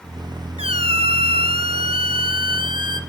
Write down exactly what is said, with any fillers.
(no speech)